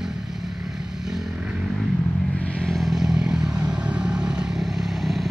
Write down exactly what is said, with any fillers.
(no speech)